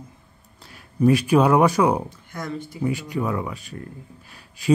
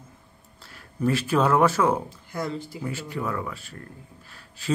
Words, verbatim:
মিষ্টি ভালোবাসো? হ্যাঁ, মিষ্টি মিষ্টি ভালোবাসি।